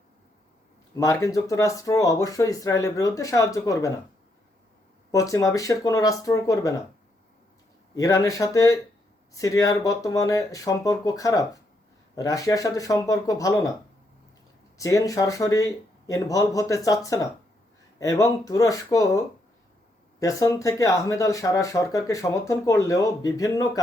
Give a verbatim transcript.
মার্কিন যুক্তরাষ্ট্র অবশ্যই ইসরায়েলের বিরুদ্ধে সাহায্য করবে না, পশ্চিমা বিশ্বের কোনো রাষ্ট্র করবে না। ইরানের সাথে সিরিয়ার বর্তমানে সম্পর্ক খারাপ, রাশিয়ার সাথে সম্পর্ক ভালো না, চীন সরাসরি ইনভলভ হতে চাচ্ছে না, এবং তুরস্ক পেছন থেকে আহমেদ আল শারা সরকারকে সমর্থন করলেও বিভিন্ন